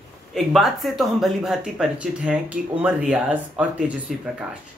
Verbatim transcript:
एक बात से तो हम भली भांति परिचित हैं कि उमर रियाज और तेजस्वी प्रकाश